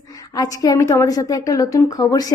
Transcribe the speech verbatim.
আজকে আমি তোমাদের সাথে একটা নতুন খবর